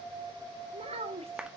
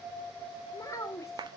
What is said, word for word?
Mouse.